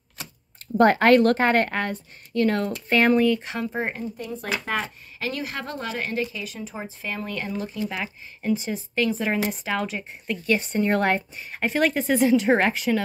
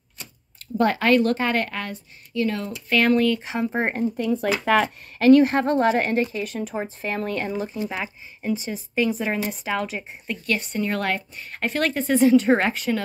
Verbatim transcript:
But I look at it as, you know, family, comfort, and things like that. And you have a lot of indication towards family and looking back into things that are nostalgic, the gifts in your life. I feel like this is in direction of